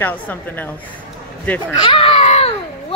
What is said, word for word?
out something else different.